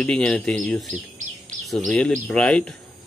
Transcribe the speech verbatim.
reading anything, use it. It's really bright.